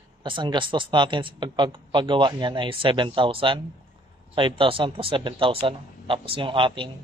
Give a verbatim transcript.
Tapos ang gastos natin sa pagpagawa niyan ay seven thousand. five thousand to seven thousand. Tapos yung ating